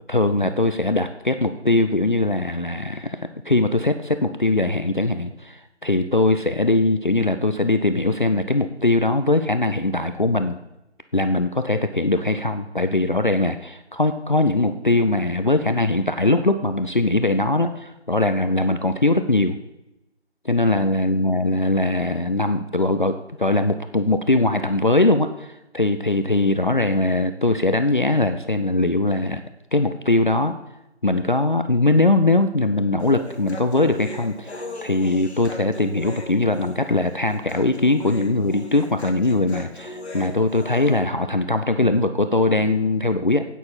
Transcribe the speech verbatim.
Thường là tôi sẽ đặt các mục tiêu, kiểu như là là khi mà tôi set set mục tiêu dài hạn chẳng hạn, thì tôi sẽ đi, kiểu như là, tôi sẽ đi tìm hiểu xem là cái mục tiêu đó với khả năng hiện tại của mình là mình có thể thực hiện được hay không. Tại vì rõ ràng là có có những mục tiêu mà với khả năng hiện tại lúc lúc mà mình suy nghĩ về nó đó, rõ ràng là là mình còn thiếu rất nhiều. Cho nên là là là là, là nằm tự gọi gọi gọi là mục mục tiêu ngoài tầm với luôn á. Thì thì thì rõ ràng là tôi sẽ đánh giá là xem là liệu là cái mục tiêu đó mình có, nếu nếu là mình nỗ lực thì mình có với được hay không. Thì tôi sẽ tìm hiểu và kiểu như là bằng cách là tham khảo ý kiến của những người đi trước, hoặc là những người mà mà tôi tôi thấy là họ thành công trong cái lĩnh vực của tôi đang theo đuổi á.